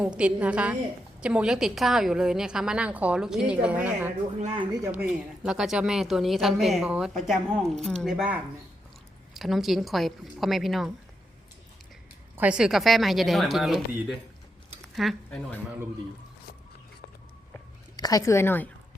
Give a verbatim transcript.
จมูกติดนะคะจมูกยังติดข้าวอยู่เลยเนี่ยค่ะมานั่งคอลูกชิ้นอีกแล้วนะคะดูข้างล่างที่เจ้าแม่นะแล้วก็เจ้าแม่ตัวนี้ท่านเป็นบอสประจำห้องในบ้านขนมจีนข่อยพ่อแม่พี่น้องข่อยซื้อกาแฟมาให้ยายแดงกินเลยฮะไอ้หน่อยมาลมดีใครคือไอ้หน่อย